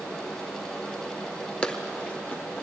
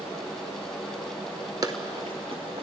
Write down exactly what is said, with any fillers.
(no speech)